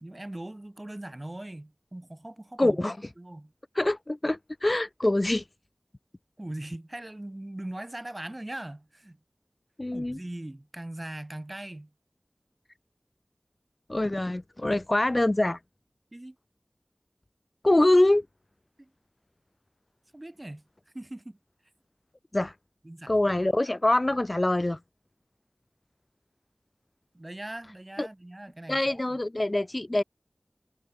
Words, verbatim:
Nhưng mà em đố câu đơn giản thôi, không khó khóc khóc Củ. bố đâu. Củ gì? Củ gì? Hay là đừng nói ra đáp án rồi nhá. Củ Ừ. gì càng già càng cay? Ôi giời, câu này quá đơn giản. Cái gì? Củ gừng. Không biết nhỉ. Dạ, Đơn giản. câu này đố trẻ con nó còn trả lời được. Đây nhá, đây nhá, đây nhá, cái này khó. Đây thôi, để để chị để